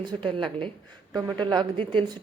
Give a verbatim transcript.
सुटायला लागले. टोमॅटोला अगदी तेल सुट